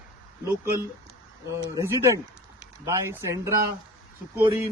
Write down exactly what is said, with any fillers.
local uh, resident by Sandra Sukorin